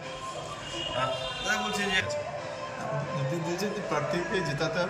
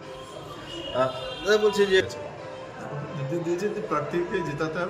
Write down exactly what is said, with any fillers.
বলছি যে প্রার্থীকে জেতাতে